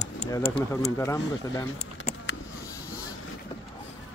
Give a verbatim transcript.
यहाँ देख्न सक्नुहुन्छ राम्रो छ दाम।